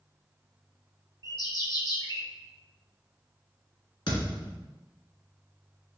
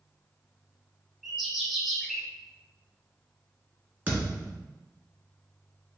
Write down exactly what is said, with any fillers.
(no speech)